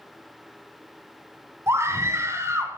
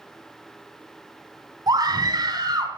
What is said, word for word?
(no speech)